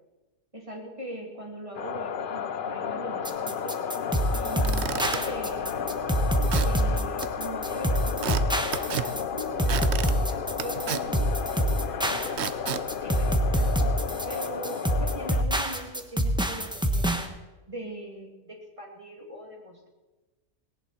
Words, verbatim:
Es algo que cuando lo hago, lo hago con mucho cariño y lo disfruto, y siento que que no soy una persona egoísta, pero creo que en algún momento tienes que depender de de expandir o demostrar